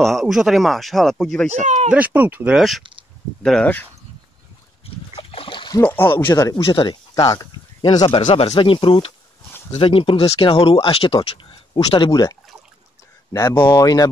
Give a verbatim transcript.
Hele, už ho tady máš, hele, podívej se. Drž prut, drž. Drž. No, ale už je tady, už je tady. Tak, jen zaber, zaber, zvedni prut. Zvedni prut hezky nahoru a ještě toč. Už tady bude. Neboj, neboj.